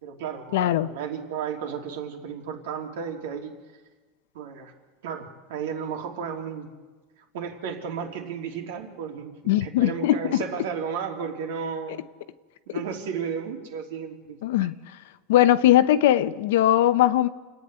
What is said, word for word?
Pero claro, para el Claro. médico hay cosas que son súper importantes y que ahí, pues, claro, ahí a lo mejor pues un, un experto en marketing digital, pues esperemos que se pase algo más porque no, no nos sirve de mucho así. Bueno, fíjate que yo más o